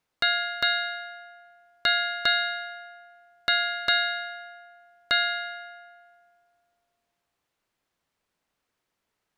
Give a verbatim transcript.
(no speech)